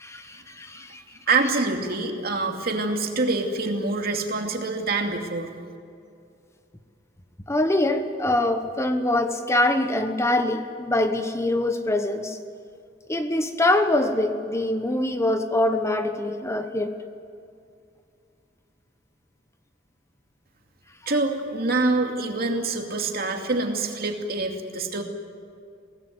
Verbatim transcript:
Absolutely, uh, films today feel more responsible than before. Earlier, a film was carried entirely by the hero's presence. If the star was big, the movie was automatically a hit. True, now even superstar films flip if the story